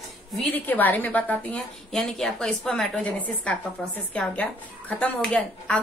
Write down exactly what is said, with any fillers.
वीर्य के बारे में बताती हैं, यानी कि आपका स्पर्मेटोजेनेसिस का आपका प्रोसेस क्या हो गया, खत्म हो गया।